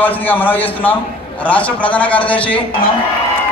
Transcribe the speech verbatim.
మనవి చేస్తున్నాం. రాష్ట్ర ప్రధాన కార్యదర్శి